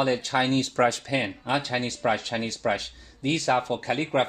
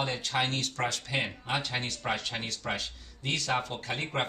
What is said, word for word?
call it Chinese brush pen, uh, Chinese brush, Chinese brush. These are for calligraphy.